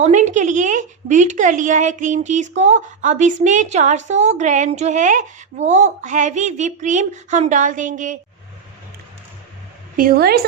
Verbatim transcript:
Moment के लिए beat कर लिया है क्रीम चीज़ को। अब इसमें चार सौ ग्राम जो है वो हैवी व्हिप क्रीम हम डाल देंगे। व्यूअर्स